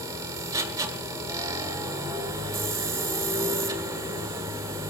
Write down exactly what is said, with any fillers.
(no speech)